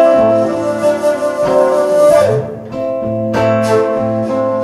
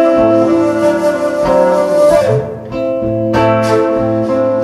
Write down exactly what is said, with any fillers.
(no speech)